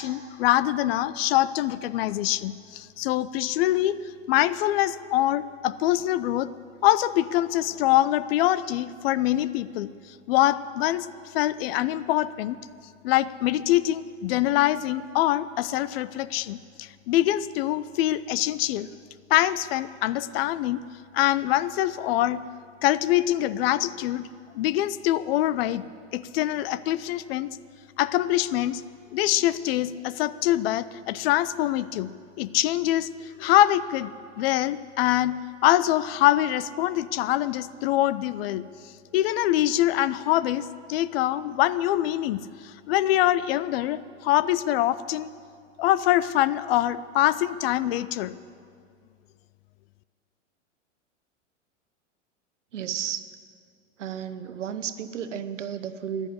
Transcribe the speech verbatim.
rather than a short term recognition. So, spiritually, mindfulness or a personal growth also becomes a stronger priority for many people. What once felt unimportant, like meditating, journalizing, or a self reflection, begins to feel essential. Times when understanding and oneself or cultivating a gratitude begins to override external accomplishments, accomplishments. This shift is a subtle but a transformative. It changes how we could well and also how we respond to challenges throughout the world. Even our leisure and hobbies take on one new meanings. When we are younger, hobbies were often or for fun or passing time later. Yes. And once people enter the full